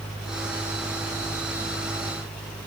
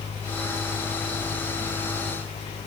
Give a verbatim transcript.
(no speech)